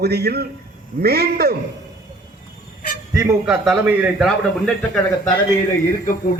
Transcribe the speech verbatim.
பகுதியில் மீண்டும் திமுக தலைமையிலே திராவிட முன்னேற்ற கழக தலைமையிலே இருக்கக்கூடிய